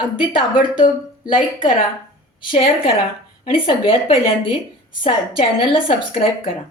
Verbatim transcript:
अगदी ताबडतोब लाईक करा, शेअर करा आणि सगळ्यात पहिल्यांदा सा चॅनलला सबस्क्राईब करा.